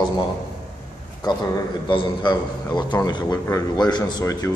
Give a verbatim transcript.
Plasma cutter, it doesn't have electronic regulation, so it uses